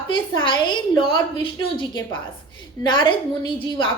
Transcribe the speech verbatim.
वापस आए लॉर्ड विष्णु जी के पास। नारद मुनि जी